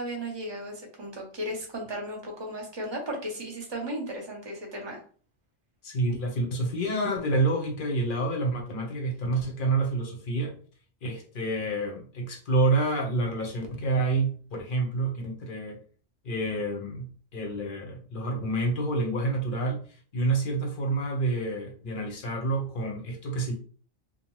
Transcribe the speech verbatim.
Todavía no he llegado a ese punto. ¿Quieres contarme un poco más qué onda? Porque sí, sí está muy interesante ese tema. Sí, la filosofía de la lógica y el lado de las matemáticas que está más cercano a la filosofía, este, explora la relación que hay, por ejemplo, entre eh, el, eh, los argumentos o lenguaje natural y una cierta forma de, de analizarlo con esto que se